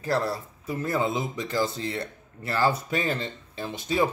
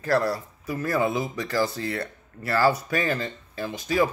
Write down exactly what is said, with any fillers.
kind of threw me in a loop because, he, you know, I was paying it and was still